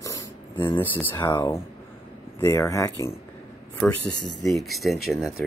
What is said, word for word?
then this is how they are hacking. First, this is the extension that they're